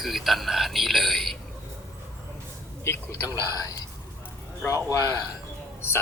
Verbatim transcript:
คือตัณหานี้เลยภิกขุทั้งหลายเพราะว่าสั